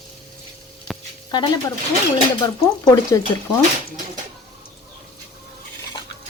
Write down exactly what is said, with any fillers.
கடலைப்பருப்பும் உளுந்த பருப்பும் பொடிச்சு வச்சுருக்கோம்.